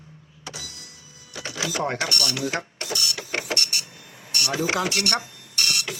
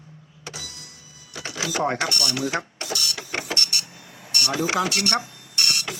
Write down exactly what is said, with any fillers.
ปล่อยครับปล่อยมือครับมาดูการชิมครับ